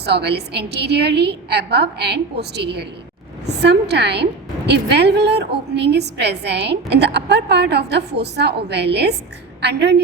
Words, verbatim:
So, well is anteriorly, above and posteriorly. Sometimes a valvular opening is present in the upper part of the fossa ovalis underneath